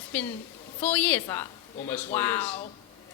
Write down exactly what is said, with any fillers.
It's been four years, that? Almost four wow. years.